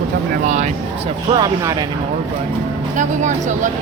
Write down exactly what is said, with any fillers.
coming in line, so probably not anymore, but... No, we weren't so lucky.